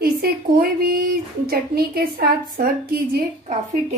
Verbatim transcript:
इसे कोई भी चटनी के साथ सर्व कीजिए, काफी